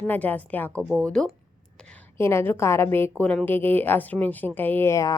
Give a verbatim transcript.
ಜಾಸ್ತಿ ಹಾಕೋಬಹುದು. ಏನಾದರೂ ಖಾರ ಬೇಕು ನಮಗೆ ಹಸಿರು ಮೆಣಸಿನ್ಕಾಯಿ